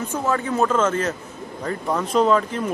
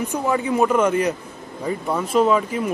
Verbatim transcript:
पाँच सौ वाट की मोटर आ रही है भाई, पाँच सौ वाट की